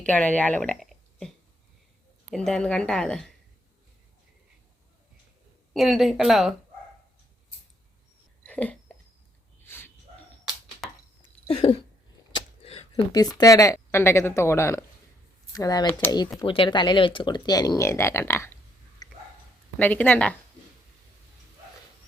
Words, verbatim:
ാണ് ഒരാളിവിടെ എന്താന്ന് കണ്ടാ അത് ഇങ്ങനെയുണ്ട് കൊള്ളാവോ പിസ്തയുടെ കണ്ടക്കത്തെ തോടാണ് അതാ വെച്ച ഈ പൂച്ചയുടെ തലയിൽ വെച്ച് കൊടുത്ത് ഞാനിങ്ങനെ ഇതാക്കണ്ട ഉണ്ടായിരിക്കുന്നുണ്ടാ